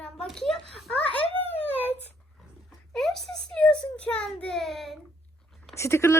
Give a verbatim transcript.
Bakayım. Aa evet. Ev süslüyorsun kendin. Stickerları